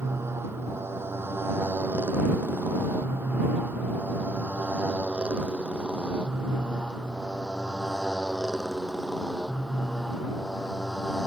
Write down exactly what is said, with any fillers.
(no speech)